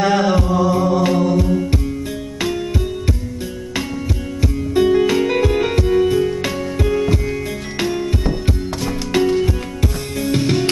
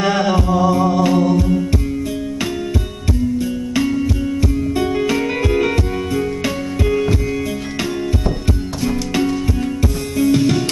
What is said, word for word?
at all.